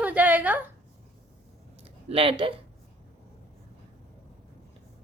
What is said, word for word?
हो जाएगा लेट